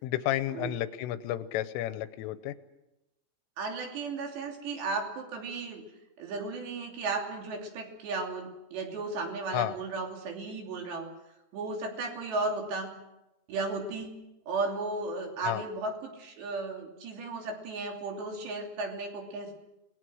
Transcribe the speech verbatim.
Define तो unlucky मतलब कैसे अनलकी होते? अनलकी इन द सेंस कि आपको कभी ज़रूरी नहीं है कि आपने जो एक्सपेक्ट किया हो या जो सामने वाला हाँ, बोल रहा हो वो सही ही बोल रहा हो। वो हो सकता है कोई और होता या होती और वो अ, हाँ, आगे बहुत कुछ अ, चीज़ें हो सकती हैं, फ़ोटोज़ शेयर करने को कह